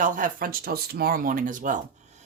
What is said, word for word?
I'll have French toast tomorrow morning as well.